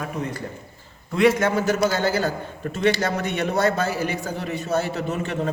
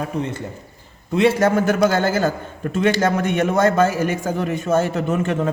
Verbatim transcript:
हा to H lab. To H लॅबमध्ये जर बघायला गेलात तर टू एच लॅबमध्ये एल वाय बाय एल एक्सचा जो रेशो आहे तो दोन किंवा दोन